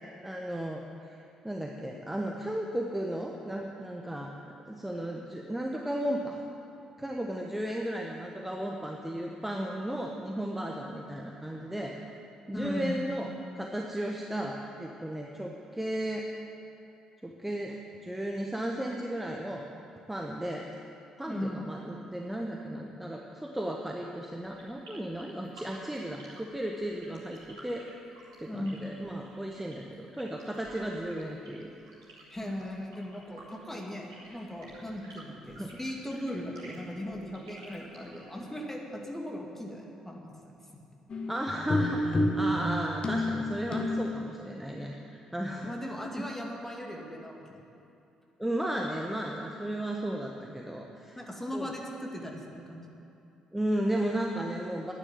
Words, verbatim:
あの、なんだっけ、あの、韓国の、なん、なんか、その、じゅなんとかウォンパン。韓国のじゅうえんぐらいのなんとかウォンパンっていうパンの日本バージョンみたいな感じで、じゅうえんうん。の形をした、えっとね、直径、直径じゅうに、さんセンチぐらいのパンで、パンっていうか、うん。まあ、で、なんだっけな、なんか、外はカリッとして、な、中に何が、チあ、チーズだ。溶けるチーズが入ってて、ってうん。感じで、まあ、美味しいんだけど、とにかく形がじゅうえんっていう。へえ、でもなんか高いね。なんか、なんていうんだっけ、スイートブールだっけ、なんか日本でひゃくえんぐらいとかあるよ。あのぐらい、あっちの方が大きいんじゃないの、パンのサイズ。ああ、あー確かにそれはそうかもしれないね。あまあでも味は山パンよりは上なわけね。まあね、まあね、それはそうだったけど、なんかその場そう、で作ってたりする感じ。うん、でもなんかね、もう